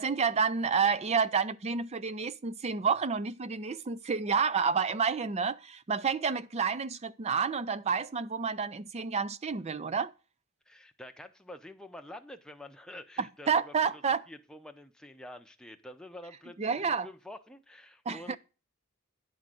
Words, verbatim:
sind ja dann äh, eher deine Pläne für die nächsten zehn Wochen und nicht für die nächsten zehn Jahre. Aber immerhin, ne? Man fängt ja mit kleinen Schritten an und dann weiß man, wo man dann in zehn Jahren stehen will, oder? Da kannst du mal sehen, wo man landet, wenn man darüber philosophiert, wo man in zehn Jahren steht. Da sind wir dann plötzlich ja, ja. in fünf Wochen und